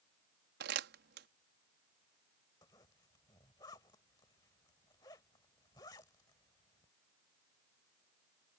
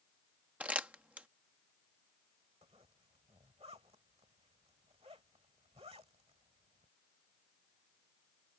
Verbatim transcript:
(no speech)